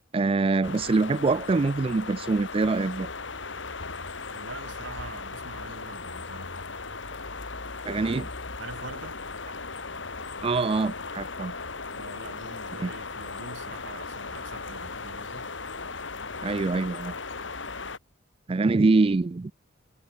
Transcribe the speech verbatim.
آه بس اللي بحبه اكتر ممكن ام كلثوم. انت ايه رايك بقى؟ والله انا الصراحه بسمع اغاني ورده برضه ممكن. اغاني ايه؟ عارف ورده؟ اه اه عارفه. اه لا دول بالنسبه لي في العموم الصراحه احسن احسن حاجه فاهم قصدي. ايوه ايوه عارف. الاغاني دي